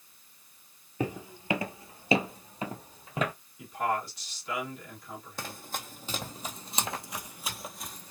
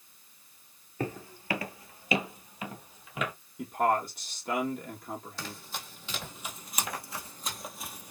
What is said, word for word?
He paused, stunned and comprehending.